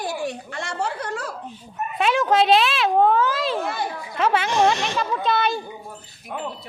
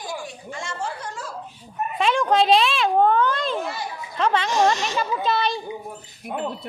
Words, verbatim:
อะไรมดคือลูกใส่ลูกคอยเด้โว้ยเขาบังหมดแม่งกับผู้จอย